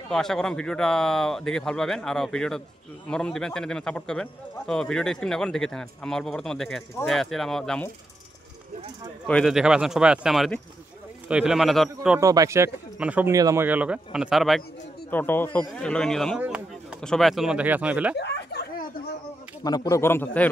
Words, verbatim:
তো আশা করলাম ভিডিওটা দেখে ভালো পাবেন আর ভিডিওটা মরম দিবেন চ্যানেল দিবেন সাপোর্ট করবেন তো ভিডিওটা স্ক্রিন না করেন দেখে থাকেন আমার অল্প পরে তোমার দেখে আসি যাই আসি আমার দামু তো এই যে দেখা পাচ্ছেন সবাই আসছে আমার দি তো এইফালে মানে ধর টোটো বাইক শেক মানে সব নিয়ে যাবো এগুলোকে মানে তার বাইক টোটো সব এগুলোকে নিয়ে যাবো তো সবাই আসছে তোমার দেখে আসলাম এইফালে মানে পুরো গরম থাকতে